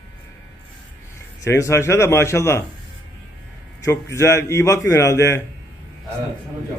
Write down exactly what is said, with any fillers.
Senin saçlar da maşallah. Çok güzel. İyi bakıyorsun herhalde. Evet.